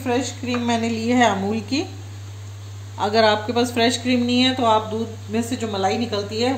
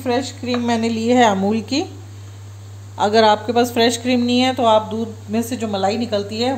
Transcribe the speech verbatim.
Fresh cream मैंने ली है अमूल की। अगर आपके पास फ्रेश क्रीम नहीं है तो आप दूध में से जो मलाई निकलती है